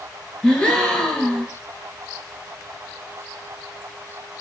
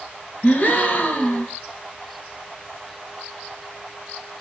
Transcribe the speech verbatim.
(no speech)